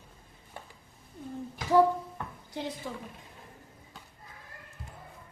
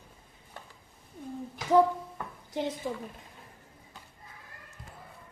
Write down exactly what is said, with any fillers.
Top, tenis topu.